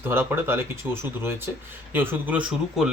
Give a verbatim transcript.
ধরা পড়ে তাহলে কিছু ওষুধ রয়েছে, এই ওষুধগুলো শুরু করলে